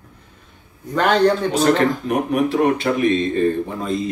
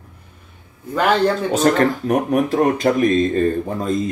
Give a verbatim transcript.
Y va, ya me o programa. sea que no, no entró Charlie, eh, bueno, ahí